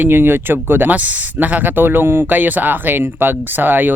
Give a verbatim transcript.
yung YouTube ko. Mas nakakatulong kayo sa akin pag sa